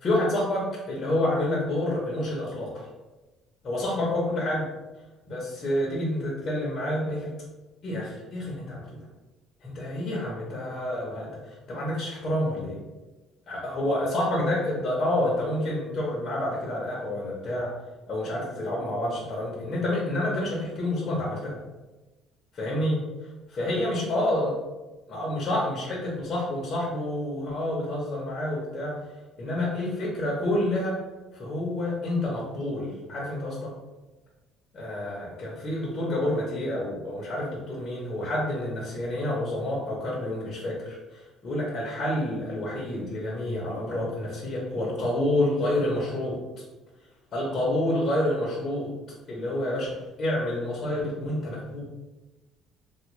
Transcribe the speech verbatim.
في واحد صاحبك اللي هو عامل لك دور المرشد الاخلاقي. هو صاحبك هو كل حاجه، بس تيجي انت تتكلم معاه ايه؟ ايه يا اخي، ايه يا اخي اللي انت عملته ده؟ انت ايه يا عم انت؟ انت ما عندكش احترام ولا ايه؟ هو صاحبك ده ك- ده- اه انت ممكن تقعد معاه بعد كده على القهوه ولا بتاع، او مش عارف تلعبوا مع بعض شطرنج، ان انت م... انما انت مش هتحكي له مصيبه انت عملتها. فاهمني؟ فهي مش اه مش اه مش حته مصاحبه مصاحبه اه وتهزر معاه وبتاع، انما الفكره كلها فهو انت مقبول. عارف انت يا اسطى؟ آه كان في دكتور جابور ماتيه او او مش عارف دكتور مين، هو حد من النفسيانيين العظماء او كارل يونج مش فاكر، بيقول لك الحل الوحيد لجميع الامراض النفسيه هو القبول غير المشروط. القبول غير المشروط اللي هو يا باشا اعمل المصايب وانت مقبول.